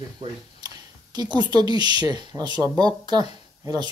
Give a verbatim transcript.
Chi custodisce la sua bocca e la sua